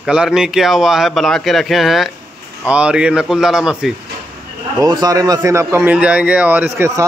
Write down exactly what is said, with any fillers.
Colour नहीं किया हुआ है, बना के रखे हैं। और ये नकुलदाना मशीन, बहुत सारे मशीन आपको मिल जाएंगे। और इसके साथ